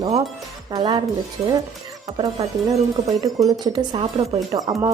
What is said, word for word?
நல்லா இருந்துச்சு. அப்புறம் பார்த்திங்கன்னா ரூமுக்கு போயிட்டு குளிச்சுட்டு சாப்பிட போயிட்டோம். அம்மா